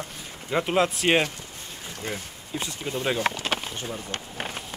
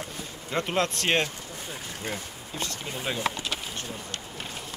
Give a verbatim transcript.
Gratulacje i wszystkiego dobrego. Proszę bardzo.